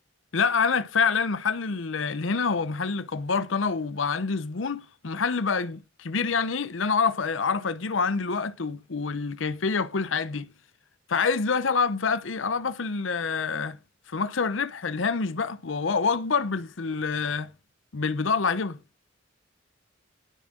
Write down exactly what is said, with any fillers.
لا انا كفايه عليا المحل اللي هنا، هو محل اللي كبرته انا وبقى عندي زبون، ومحل بقى كبير يعني ايه اللي انا اعرف اعرف اديره، وعندي الوقت و- والكيفيه وكل الحاجات دي. فعايز دلوقتي العب بقى في ايه، العب بقى في ال- في مكسب الربح الهامش بقى، و- و- واكبر بال بالبضاعه اللي عاجبها.